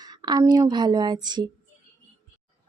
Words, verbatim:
আমিও ভালো আছি।